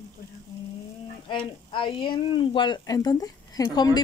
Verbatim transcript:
Mm, en, ahí en, ¿en dónde? En Home Depot.